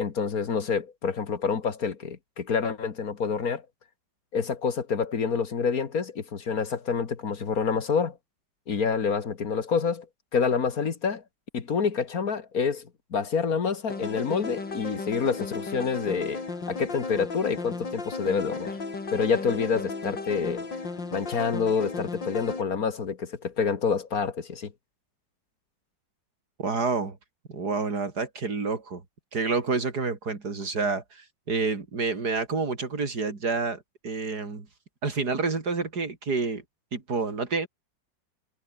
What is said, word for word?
Entonces, no sé, por ejemplo, para un pastel que, que claramente no puedo hornear, esa cosa te va pidiendo los ingredientes y funciona exactamente como si fuera una amasadora. Y ya le vas metiendo las cosas, queda la masa lista y tu única chamba es vaciar la masa en el molde y seguir las instrucciones de a qué temperatura y cuánto tiempo se debe de hornear. Pero ya te olvidas de estarte manchando, de estarte peleando con la masa, de que se te pega en todas partes y así. Wow, wow, la verdad, qué loco, qué loco eso que me cuentas, o sea, eh, me, me da como mucha curiosidad ya, eh, al final resulta ser que, que tipo, no tiene